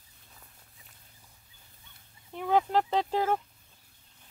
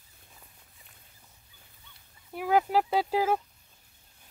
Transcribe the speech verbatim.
You roughing up that turtle?